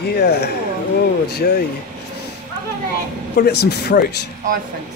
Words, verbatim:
Yeah. Oh, gee. What about some fruit? I think